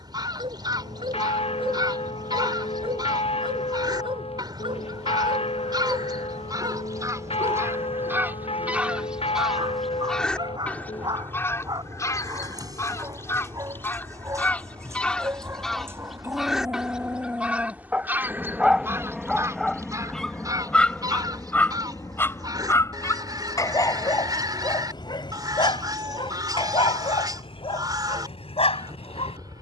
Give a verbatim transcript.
(no speech)